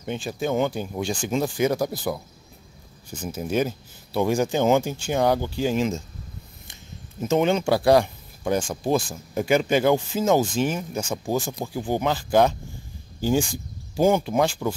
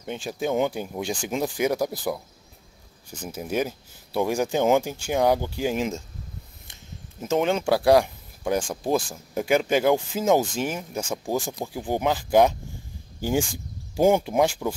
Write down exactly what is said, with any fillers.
De repente até ontem, hoje é segunda-feira, tá, pessoal? Pra vocês entenderem, talvez até ontem tinha água aqui ainda. Então, olhando para cá, para essa poça, eu quero pegar o finalzinho dessa poça, porque eu vou marcar, e nesse ponto mais profundo